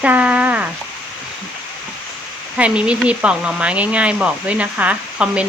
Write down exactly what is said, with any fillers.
จ้าใครมีวิธีปอกหน่อไม้ง่ายๆบอกด้วยนะคะคอมเมนต์